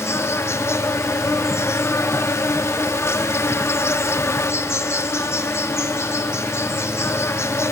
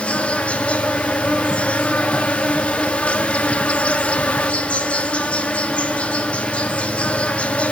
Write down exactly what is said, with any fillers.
(no speech)